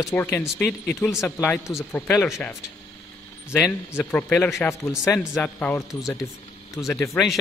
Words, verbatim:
torque and speed, it will supply to the propeller shaft. Then the propeller shaft will send that power to the, dif to the differential